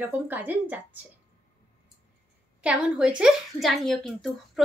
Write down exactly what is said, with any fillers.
এরকম কাজে যাচ্ছে। কেমন হয়েছে জানিও কিন্তু।